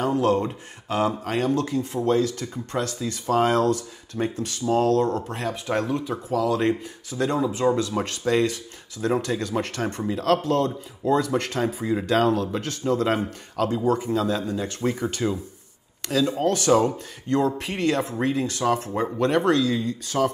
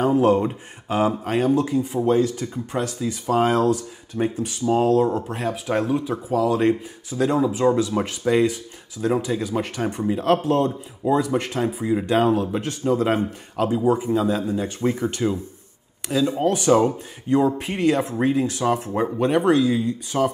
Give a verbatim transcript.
download. Um, I am looking for ways to compress these files, to make them smaller, or perhaps dilute their quality so they don't absorb as much space, so they don't take as much time for me to upload or as much time for you to download. But just know that I'm, I'll be working on that in the next week or two. And also, your P D F reading software, whatever you software